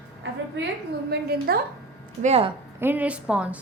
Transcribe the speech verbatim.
Appropriate movement in the where? In response.